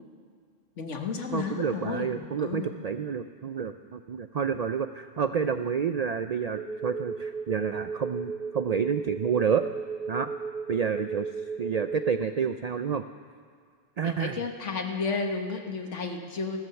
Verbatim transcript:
Mình nhận xong Thôi hả? cũng được bạn ơi, cũng được mấy Ừ. chục tỷ nữa được, không được, thôi cũng được, thôi được rồi, được rồi. Ok, đồng ý là bây giờ thôi thôi, giờ là không không nghĩ đến chuyện mua nữa. Đó, bây giờ bây giờ cái tiền này tiêu sao đúng không? Thiệt chứ, À, tham ghê luôn á, nhiêu đây chưa